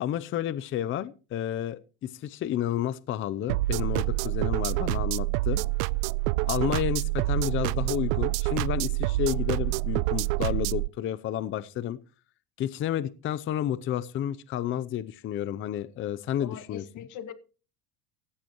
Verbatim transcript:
Ama şöyle bir şey var. Ee, İsviçre inanılmaz pahalı. Benim orada kuzenim var, bana anlattı. Almanya nispeten biraz daha uygun. Şimdi ben İsviçre'ye giderim. Büyük umutlarla doktoraya falan başlarım. Geçinemedikten sonra motivasyonum hiç kalmaz diye düşünüyorum. Hani e, sen ne Ama düşünüyorsun? İsviçre'de